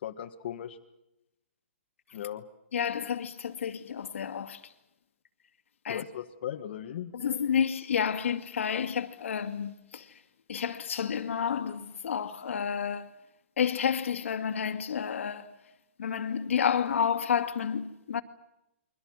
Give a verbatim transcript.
war ganz komisch. Ja. Ja, das habe ich tatsächlich auch sehr oft. Also, weißt du, was ich meine, oder wie? Das ist nicht, ja, auf jeden Fall. Ich habe ähm, ich hab das schon immer und das ist auch äh, echt heftig, weil man halt, äh, wenn man die Augen auf hat, man, man